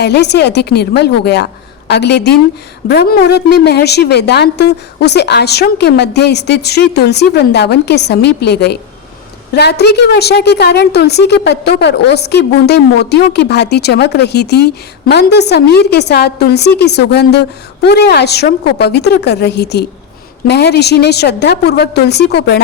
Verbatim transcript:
पहले से अधिक निर्मल हो गया। अगले दिन ब्रह्म मुहूर्त में महर्षि वेदांत उसे आश्रम के मध्य स्थित श्री तुलसी वृंदावन के समीप ले गए। रात्रि की वर्षा के कारण तुलसी के पत्तों पर ओस की बूंदें मोतियों की भांति चमक रही थी। मंद समीर के साथ तुलसी की सुगंध पूरे आश्रम को पवित्र कर रही थी। महर्षि ने श्रद्धा पूर्वक तुलसी को प्रणाम